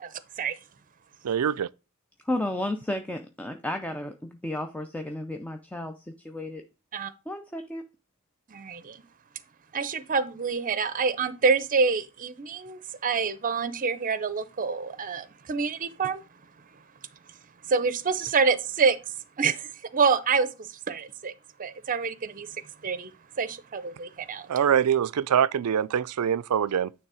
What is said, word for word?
Oh, sorry. No, you're good. Hold on one second. I, I gotta be off for a second and get my child situated. Um, one second. Alrighty. I should probably head out. I on Thursday evenings, I volunteer here at a local uh, community farm. So we were supposed to start at six. Well, I was supposed to start at six, but it's already going to be six thirty, so I should probably head out. All righty. It was good talking to you, and thanks for the info again.